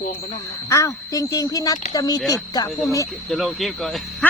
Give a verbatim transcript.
โกงไปนั่งนะอ้าวจริงๆพี่นัทจะมีติดกับพวกนี้จะลงคลิปก่อน